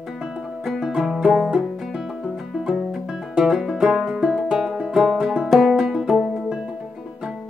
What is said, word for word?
(no speech)